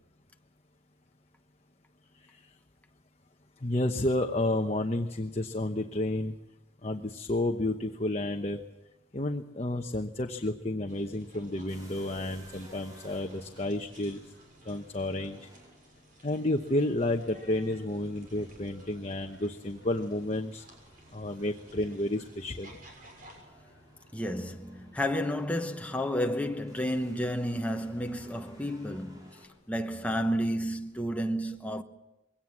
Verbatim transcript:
Yes, uh, uh, morning scenes on the train are the so beautiful, and uh, even uh, sunsets looking amazing from the window, and sometimes uh, the sky still turns orange, and you feel like the train is moving into a painting, and those simple moments uh, make train very special. Yes. Have you noticed how every t- train journey has mix of people like families, students, or